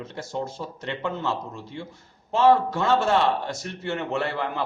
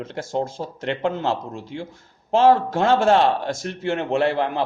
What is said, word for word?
એટલે કે સોળસો ત્રેપન માં પૂરું થયું, પણ ઘણા બધા શિલ્પીઓને બોલાવ્યા, એમાં